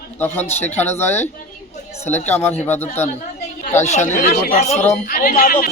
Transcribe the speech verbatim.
তখন সেখানে যায় ছেলেকে আমার হেফাজতে আনি কাইশানী রিপোর্টার ফোরাম